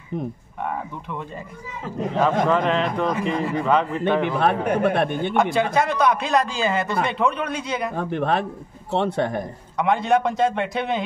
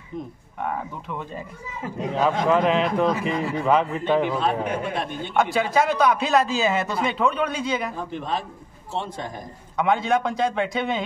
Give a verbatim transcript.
हाँ दो ठो हो जाएगा। आप कह रहे हैं तो कि विभाग भी तय हो गया है। बता दीजिए कि अब चर्चा में तो आप ही ला दिए हैं तो उसमें एक ठोर जोड़ लीजिएगा। विभाग कौन सा है? हमारे जिला पंचायत बैठे हुए हैं।